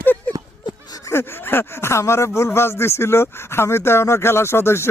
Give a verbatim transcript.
আমারে ভুল পাস দিছিল, আমি তো এখনো খেলার সদস্য।